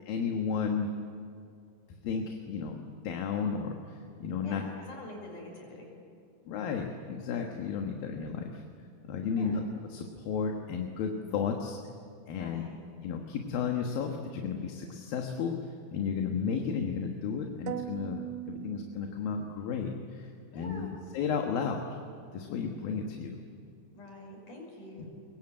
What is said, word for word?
anyone think, you know, down or, you know, not. Yeah, 'cause I don't need the negativity. Right, exactly. You don't need that in your life. Uh, you need nothing but support and good thoughts, and Right. you know, keep telling yourself that you're gonna be successful and you're gonna make it and you're gonna do it, and it's gonna everything is gonna come out great. And Yeah. say it out loud. This way, you bring it to you. Right. Thank you.